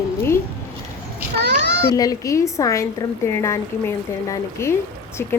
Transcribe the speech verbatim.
పిల్లలకి సాయంత్రం తినడానికి మేము తినడానికి చికెన్